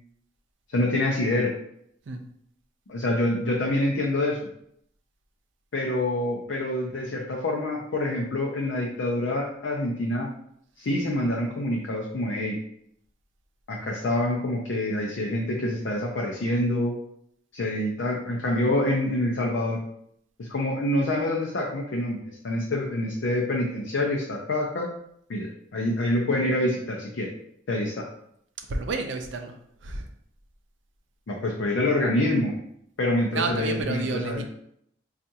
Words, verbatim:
sea, no tiene asidero. Mm. O sea, yo, yo también entiendo eso, pero, pero de cierta forma, por ejemplo, en la dictadura argentina sí se mandaron comunicados como, hey, acá estaban como que hay, sí hay gente que se está desapareciendo, se edita, en cambio en, en El Salvador, es como, no sabemos dónde está, como que no, está en este, en este penitenciario, está acá, acá, mire, ahí, ahí lo pueden ir a visitar si quieren, que ahí está. Pero no pueden ir a visitarlo. No, pues puede ir al organismo, pero mientras... No, está bien, pero digo,